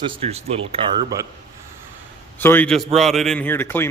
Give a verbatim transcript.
sister's little car, but so he just brought it in here to clean